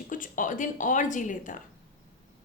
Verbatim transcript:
कुछ और दिन और जी लेता।